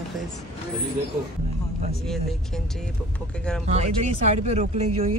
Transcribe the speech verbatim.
देखो बस ये देखें जी पप्पू के गर्म। हाँ इधर ही साइड पे रोक ले जो